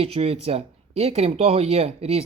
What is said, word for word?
І крім того, є різні